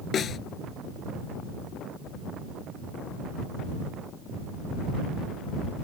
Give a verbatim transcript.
(no speech)